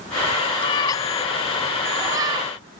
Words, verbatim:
(no speech)